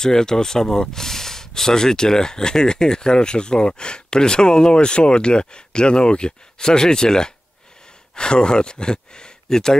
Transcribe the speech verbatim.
этого самого сожителя, хорошее слово, придумал новое слово для, для науки, сожителя. Вот. И тогда